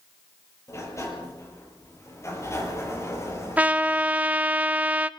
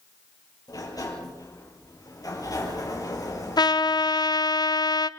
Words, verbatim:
(no speech)